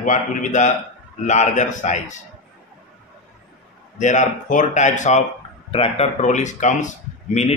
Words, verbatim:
What will be the larger size? There are four types of tractor trolleys comes: mini